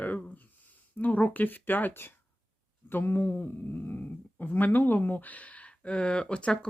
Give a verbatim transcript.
ну, років п'ять тому в минулому оця